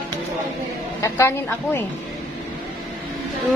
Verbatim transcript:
Kakanin ako eh.